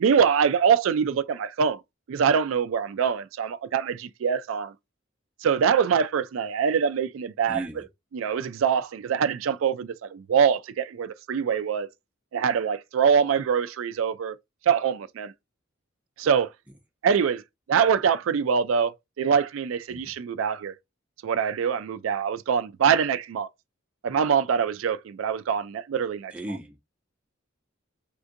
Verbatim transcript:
Meanwhile, I also need to look at my phone because I don't know where I'm going. So I'm, I got my G P S on. So that was my first night. I ended up making it back, yeah. but you know, it was exhausting because I had to jump over this like wall to get where the freeway was. And I had to like throw all my groceries over. Felt homeless, man. So anyways, that worked out pretty well though. They liked me and they said, you should move out here. So what did I do? I moved out. I was gone by the next month. Like my mom thought I was joking, but I was gone ne- literally next hey. month.